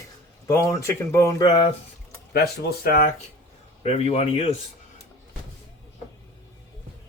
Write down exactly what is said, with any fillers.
bone, chicken bone broth, vegetable stock, whatever you want to use.